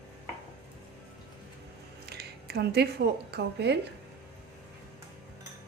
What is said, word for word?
كنضيفو كوبيل